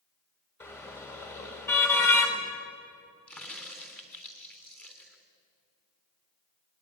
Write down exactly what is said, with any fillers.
(no speech)